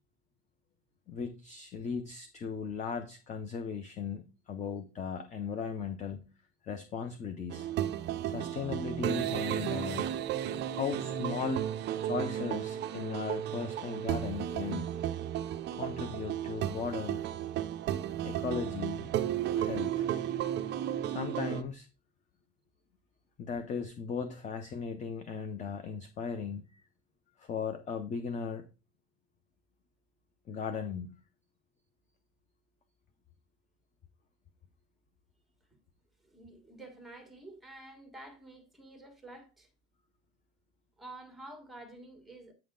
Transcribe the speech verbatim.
which leads to large conservation about uh, environmental responsibilities. Sustainability is uh, how small choices in our personal garden can contribute to water, ecology, health. Sometimes that is both fascinating and uh, inspiring for a beginner gardening. Definitely, and that makes me reflect on how gardening is